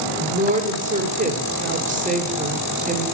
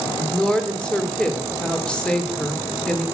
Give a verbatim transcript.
ignored in thirty-two, helped save her, getting